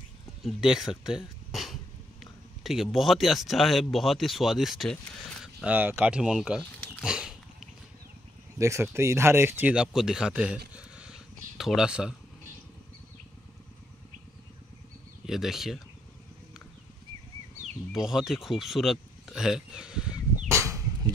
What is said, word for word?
देख सकते हैं। ठीक है, बहुत ही अच्छा है, बहुत ही स्वादिष्ट है काठीमोन का। देख सकते हैं। इधर एक चीज़ आपको दिखाते हैं थोड़ा सा, ये देखिए बहुत ही खूबसूरत है।